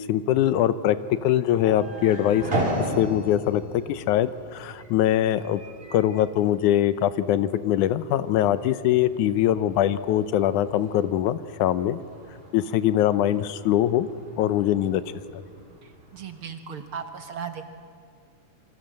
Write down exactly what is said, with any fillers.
Simple और practical जो है आपकी एडवाइस है, इससे मुझे ऐसा लगता है कि शायद मैं अ, करूँगा तो मुझे काफ़ी बेनिफिट मिलेगा। हाँ, मैं आज ही से टीवी और मोबाइल को चलाना कम कर दूँगा शाम में, जिससे कि मेरा माइंड स्लो हो और मुझे नींद अच्छे से आए। जी, बिल्कुल, आपको सलाह दे